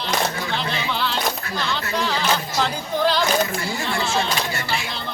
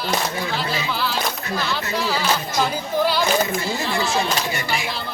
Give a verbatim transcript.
மகமாய் மாதா படித்துறவே